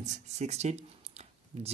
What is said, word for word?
sixteen